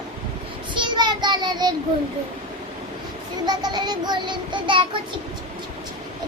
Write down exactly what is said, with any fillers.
Silver কালারের golden, silver কালারের golden তো দেখো চিক চিক চিক।